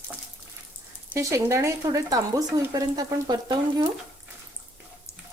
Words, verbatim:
हे शेंगदाणे थोडे तांबूस होईपर्यंत आपण परतवून घेऊ.